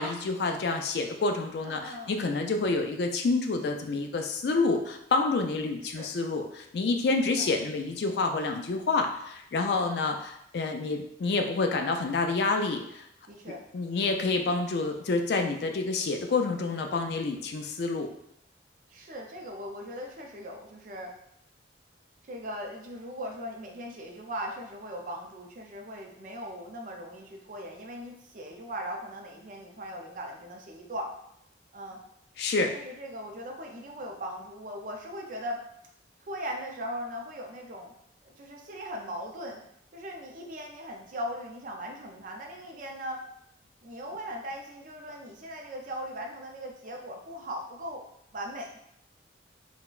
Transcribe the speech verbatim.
一句话的这样写的过程中呢，你可能就会有一个清楚的这么一个思路，帮助你捋清思路。你一天只写那么一句话或两句话，然后呢，呃，你你也不会感到很大的压力。你也可以帮助，就是在你的这个写的过程中呢，帮你理清思路。是这个我我觉得确实有，就是这个就如果说你每天写一句话，确实会有帮助，确实会没有那么容易去拖延，因为你写一句话，然后可能哪一天你突然有灵感了，你就能写一段，嗯，是。就是这个我觉得会一定会有帮助。我我是会觉得拖延的时候呢，会有那种就是心里很矛盾。就是你一边你很焦虑，你想完成它，但另一边呢，你又会很担心，就是说你现在这个焦虑完成的那个结果不好，不够完美。